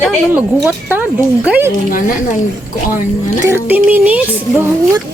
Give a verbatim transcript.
Ano maghuwat ta? Dugay? Oo nga na, na yung kuan. thirty minutes? Bahuwat